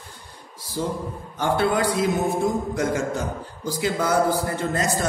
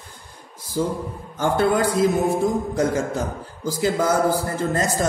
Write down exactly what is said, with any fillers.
So afterwards he move to Calcutta. उसके बाद उसने जो नेक्स्ट